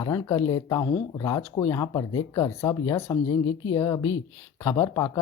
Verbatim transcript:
धारण कर लेता हूँ। राज को यहाँ पर देखकर सब यह समझेंगे कि यह अभी खबर पाकर